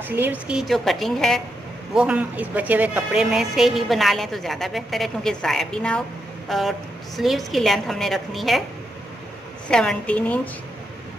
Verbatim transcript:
Sleeves की जो cutting है वो हम इस बचे हुए कपड़े में से ही बना लें तो ज़्यादा बेहतर है, क्योंकि ज़ाया भी ना हो। और स्लीव्स की लेंथ हमने रखनी है सेवनटीन इंच